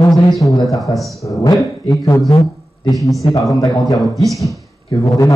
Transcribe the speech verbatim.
vous allez sur vos interfaces web et que vous définissez par exemple d'agrandir votre disque, que vous redémarrez